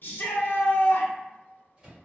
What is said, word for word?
Shit!